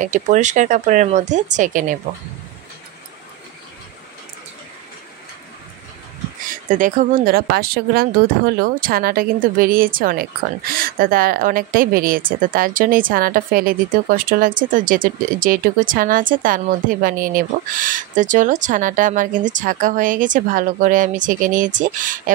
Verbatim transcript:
একটি পরিষ্কার কাপড়ের মধ্যে ছেঁকে নেব। তো দেখো বন্ধুরা, পাঁচশো গ্রাম দুধ হলো ছানাটা কিন্তু বেরিয়েছে অনেকক্ষণ, তো তার অনেকটাই বেরিয়েছে। তো তার জন্য এই ছানাটা ফেলে দিতেও কষ্ট লাগছে, তো যেটুকু ছানা আছে তার মধ্যেই বানিয়ে নেব। তো চলো, ছানাটা আমার কিন্তু ছাঁকা হয়ে গেছে, ভালো করে আমি ছেঁকে নিয়েছি।